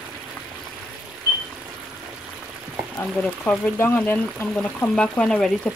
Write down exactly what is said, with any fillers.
I'm going to cover it down, and then I'm going to come back when I'm ready to